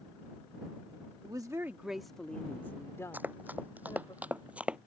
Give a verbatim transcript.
It was very gracefully and easily done.